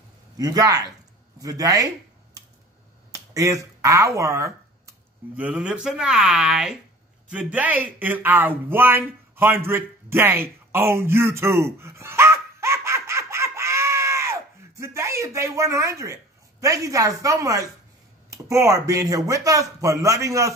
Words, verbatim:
You guys, today is our Little Lips and I. Today is our one hundredth day on YouTube. Today is day one hundred. Thank you guys so much for being here with us, for loving us,